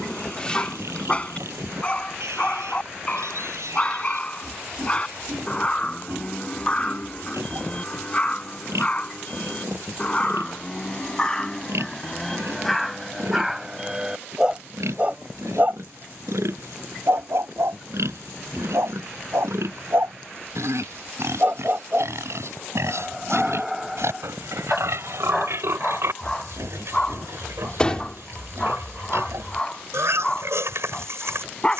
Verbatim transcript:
(no speech)